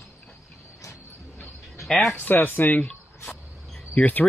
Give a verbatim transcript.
accessing your three